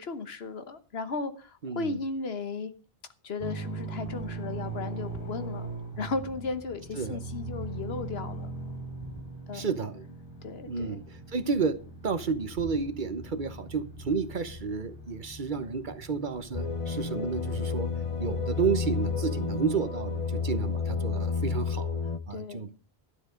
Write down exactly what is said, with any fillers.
正式了，然后会嗯。因为觉得是不是太正式了，要不然就不问了，然后中间就有一些信是。息就遗漏掉了。是的。嗯，对嗯，对。所以这个倒是你说的一点特别好，就从一开始也是让人感受到是是什么呢？就是说有的东西呢，自己能做到的，就尽量把它做得非常好，啊，就对。